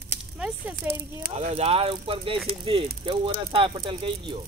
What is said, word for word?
મસ્ત શેડ ગયો. હાલો ઝાડ ઉપર ગઈ સીધી. કેવું વરસ થાય પટેલ કહી ગયો.